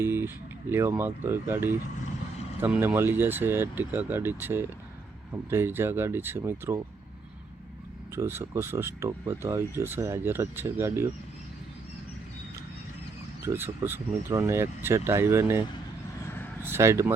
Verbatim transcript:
લેવા માંગતો હોય ગાડી તમને મળી જશે। એર્ટિકા ગાડી છે, બ્રેઝા ગાડી છે મિત્રો, જોઈ શકો છો સ્ટોક બધો આવી જશે, હાજર જ છે ગાડીઓ જોઈ શકો છો મિત્રો। ને એક છે હાઈવે ને સાઈડમાં